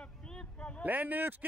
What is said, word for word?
Lenni yksi.